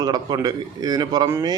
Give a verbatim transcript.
കിടപ്പുണ്ട്. ഇതിന് പുറമേ